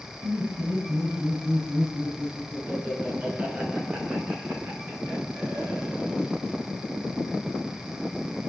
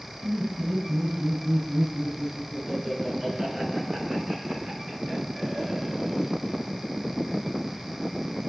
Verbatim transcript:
(no speech)